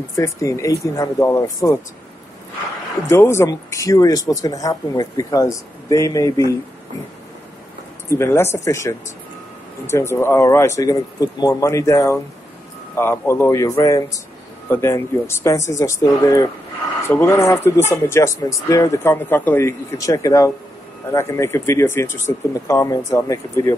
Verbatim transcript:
fifteen, eighteen hundred dollars a foot. Those I'm curious what's going to happen with, because they may be even less efficient in terms of R O I. So you're going to put more money down um, or lower your rent, but then your expenses are still there. So we're going to have to do some adjustments there. The carbon calculator, you, you can check it out, and I can make a video if you're interested. Put in the comments. I'll make a video